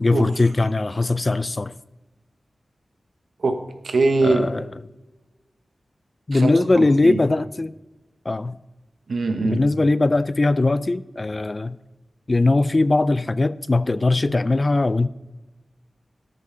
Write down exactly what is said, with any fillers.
جيف اور تيك اوف. يعني على حسب سعر الصرف. اوكي. آه، بالنسبة لليه خمسة وخمسين. بدأت اه امم. بالنسبة ليه بدأت فيها دلوقتي، آه لأن هو في بعض الحاجات ما بتقدرش تعملها وانت